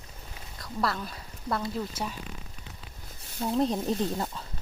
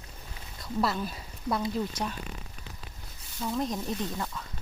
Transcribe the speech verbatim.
เขาบังบังอยู่จ้ะมองไม่เห็นอีดีเนาะ